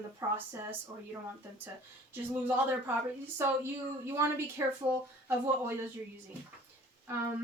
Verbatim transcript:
the process, or you don't want them to just lose all their property. So you, you want to be careful of what oils you're using. Um,